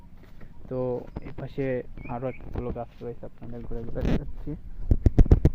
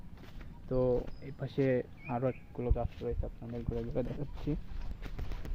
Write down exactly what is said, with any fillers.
তো এই পাশে আরও একগুলো গাছ রয়েছে, আপনাদের ঘুরে ঘুরে দেখাচ্ছি।